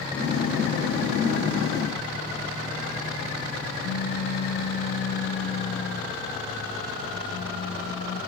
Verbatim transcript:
(no speech)